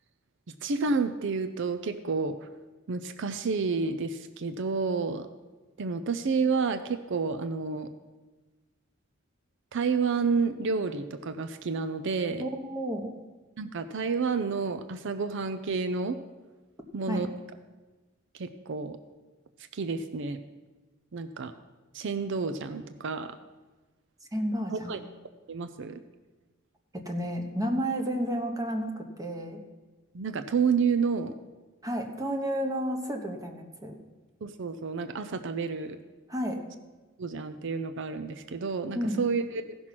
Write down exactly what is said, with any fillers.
一番っていうと結構難しいですけど、でも私は結構あの、台湾料理とかが好きなのおで、お、なんか台湾の朝ごはん系のもはい。のが結構好きですね。なんか、シェンドウジャンとか、センバージャン。はいいます。えっとね、名前全然わからなくて、なんか豆乳の、はい、豆乳のスープみたいなやつ。そうそうそう、なんか朝食べるはい。シェンドウジャンっていうのがあるんですけど、なんかそううん。いう